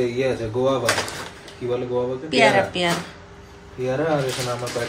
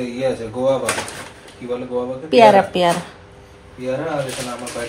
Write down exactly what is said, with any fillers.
ইয়ে আছে গোয়া বাবা, কি বলে গোয়া বাবা? পেয়ারা পেয়ারা পেয়ারা আর এখানে আমার